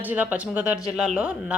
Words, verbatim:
జిల్లా పశ్చిమ గోదావరి జిల్లాలో